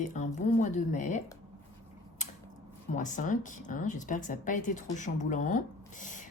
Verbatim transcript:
Un bon mois de mai, mois cinq, hein, j'espère que ça n'a pas été trop chamboulant.